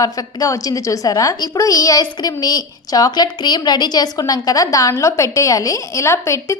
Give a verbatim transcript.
Perfect గా వచ్చింది చూసారా. ఇప్పుడు ఈ ఐస్ క్రీమ్ ని చాక్లెట్ క్రీమ్ రెడీ చేసుకున్నాం కదా దానిలో పెట్టేయాలి. ఇలా పెట్టి